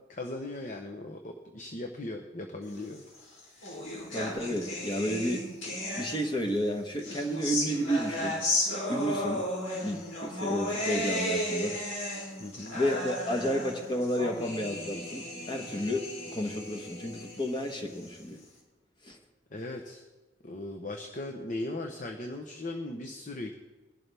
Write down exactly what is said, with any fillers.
kazanıyor yani. O, o işi yapıyor, yapabiliyor. Yani tabii. Ya böyle bir, bir şey söylüyor yani. Şu, kendini ünlü gibi düşün. Ünlüsün. Ve, ve acayip açıklamalar yapan bir adamsın. Her türlü konuşabiliyorsun. Çünkü futbolda her şey konuşuluyor. Evet. Başka neyi var? Sergen Yalçın'ın bir sürü